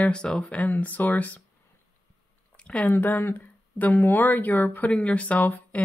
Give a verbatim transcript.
yourself and source. And then the more you're putting yourself in